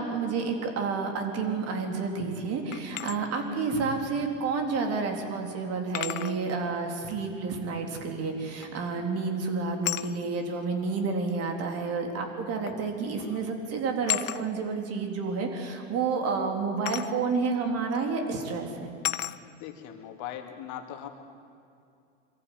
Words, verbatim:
मुझे एक अ, अंतिम आंसर दीजिए। अ, आपके हिसाब से कौन ज़्यादा रिस्पॉन्सिबल है ये स्लीपलेस नाइट्स के लिए, अ, नींद सुधारने के लिए, या जो हमें नींद नहीं आता है? आपको क्या लगता है कि इसमें सबसे ज़्यादा रिस्पॉन्सिबल चीज़ जो है वो अ, मोबाइल फ़ोन है हमारा, या स्ट्रेस है? देखिए, मोबाइल ना तो हम